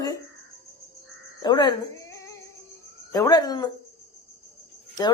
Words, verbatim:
എവിടെ ആയിരുന്നു എവിടെ ആയിരുന്നു